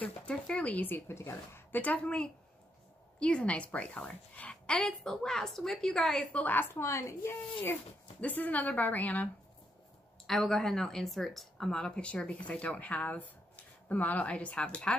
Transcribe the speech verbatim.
they're, they're fairly easy to put together, but definitely use a nice bright color. And it's the last whip, you guys, the last one. Yay! This is another Barbara Ana. I will go ahead and I'll insert a model picture because I don't have the model. I just have the pattern.